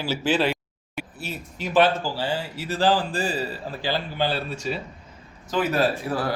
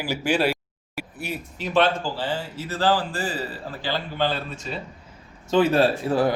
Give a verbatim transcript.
எங்களுக்கு பேர் இங்கே பார்த்துக்கோங்க, இதுதான் வந்து அந்த கிழங்குக்கு மேலே இருந்துச்சு. ஸோ இதை இதை